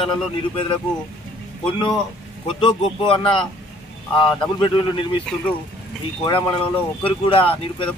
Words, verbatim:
నిరుపేదలకు కొన్నో కొద్దో గొప్ప అన్న డబుల్ బెడ్రూమ్లు నిర్మిస్తుండ్రు. ఈ కోడా మండలంలో ఒక్కరు కూడా నిరుపేద